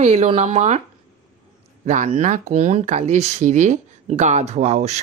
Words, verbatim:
এলো না মা। রান্না কোন কালে সেরে গা ধোয়া ওষা।